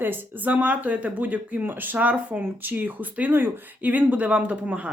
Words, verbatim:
заматуєте будь-яким шарфом чи хустиною, і він буде вам допомагати.